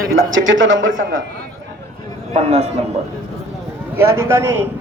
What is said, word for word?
चिठ्ठीचा number सांगा. पन्नास number. या ठिकाणी